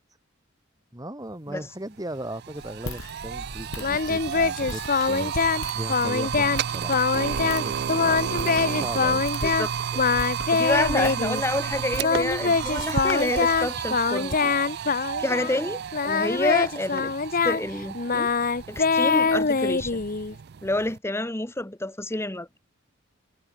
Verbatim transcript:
No, ما بس الحاجات دي أغ- اعتقد اغلبها بتتعمل بريكوال London بيكوز Bridge is البوت falling down, falling بيحصل down, وقت بصراحة. falling down. The London Bridge is صعبة falling down. بالظبط. My ودي بقى احنا احنا favorite. قلنا اول حاجه ايه اللي London هي Bridge is الفورمة نفسها اللي falling هي down, الستراكشر falling فورم. down, falling في حاجه down. تاني اللي London هي Bridge is falling down. ال My extreme fair articulation lady. اللي هو الاهتمام المفرط بتفاصيل المبنى.